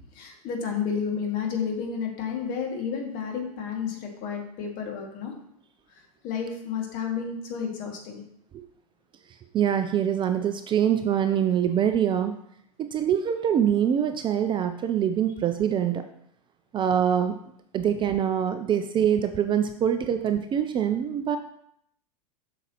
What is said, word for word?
That's unbelievable. Imagine living in a time where even wearing pants required paperwork, no? Life must have been so exhausting. Yeah, here is another strange one in Liberia. It's illegal to name your child after a living president. Uh, they can uh, they say that prevents political confusion, but